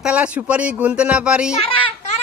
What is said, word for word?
তালা সুপারি গুনতে না পারি।